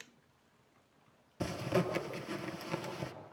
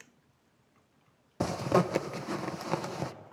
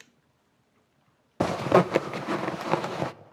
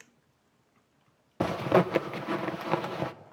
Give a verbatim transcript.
(no speech)